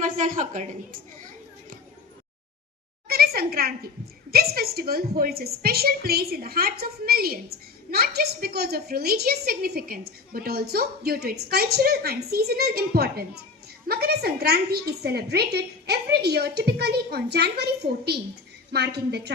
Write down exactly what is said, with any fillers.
was occurrence. Makara Sankranti. This festival holds a special place in the hearts of millions, not just because of religious significance, but also due to its cultural and seasonal importance. Makara Sankranti is celebrated every year, typically on January fourteenth, marking the